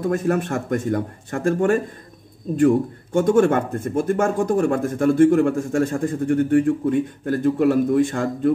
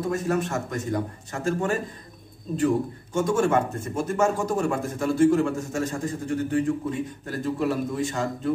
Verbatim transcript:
কত পাইছিলাম সাত পাইছিলাম, সাতের পরে যোগ কত করে বাড়তেছে, প্রতিবার কত করে বাড়তেছে, তাহলে দুই করে বাড়তেছে, তাহলে সাথে সাথে যদি দুই যোগ করি তাহলে যোগ করলাম দুই, সাত যোগ